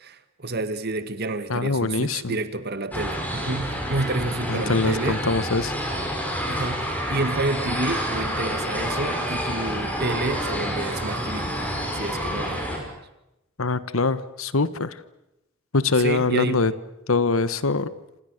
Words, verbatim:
O sea, es decir, de que ya no Ah, necesitarías un switch buenísimo. directo para la tele. Ujú. No necesitarías un switch para Ahorita la les tele. contamos eso. Ajá. Y el Fire T V lo integras a eso y tu tele se vuelve Smart T V. Así es como va. Ah, claro, súper. Pucha, ya Sí, y hablando de hay... todo eso,